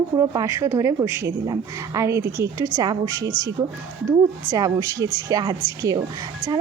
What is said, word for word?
পুরো পাঁচশো ধরে বসিয়ে দিলাম। আর এদিকে একটু চা বসিয়েছি গো, দুধ চা বসিয়েছি আজকেও। চা